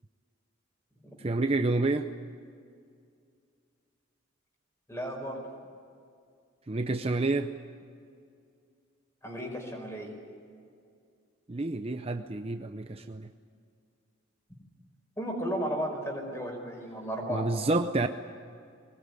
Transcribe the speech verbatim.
في أمريكا الجنوبية؟ لا برضه. أمريكا الشمالية؟ أمريكا الشمالية. ليه ليه حد يجيب أمريكا الشمالية؟ هم كلهم على بعض ثلاث دول باين ولا ما أربعة. بالظبط يعني.